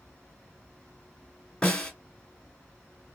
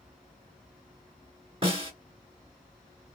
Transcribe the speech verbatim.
(no speech)